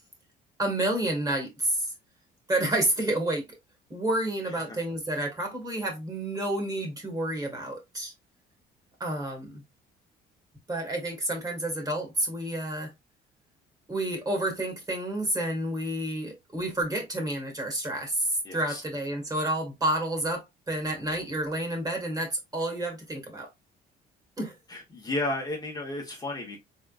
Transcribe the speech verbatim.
a million nights that I stay awake worrying about things that I probably have no need to worry about. Um, but I think sometimes as adults, we, uh, we overthink things and we, we forget to manage our stress yes. throughout the day. And so it all bottles up, and at night you're laying in bed and that's all you have to think about. Yeah, and you know, it's funny